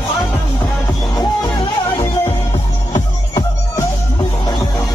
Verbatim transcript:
(no speech)